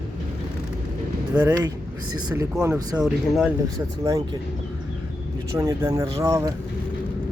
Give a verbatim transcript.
дверей, всі силікони, все оригінальне, все ціленьке, нічого ніде не ржаве.